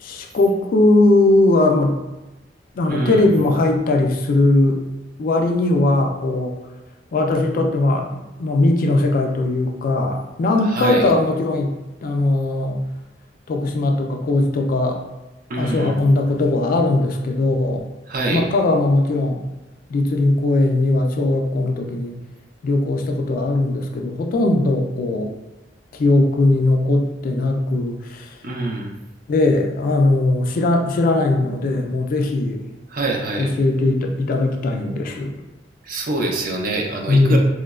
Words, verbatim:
四国はあのテレビも入ったりする割にはこう私にとってはもう未知の世界というか、何回かはもちろんあの徳島とか高知とか足を運んだことがあるんですけど、まあ、香川ももちろん栗林公園には小学校の時に旅行したことはあるんですけど、ほとんどこう記憶に残ってなく、うん、であの知ら、知らないので、もうぜひ教えていただきたいんです。そうですよね。あのいく